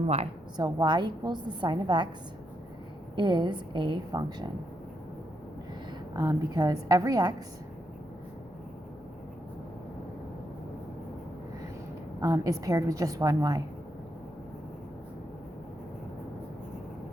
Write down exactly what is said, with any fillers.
y. So y equals the sine of x is a function. Um, because every x um, is paired with just one y.